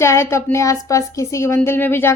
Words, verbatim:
चाहे तो अपने आसपास किसी के मंदिर में भी जा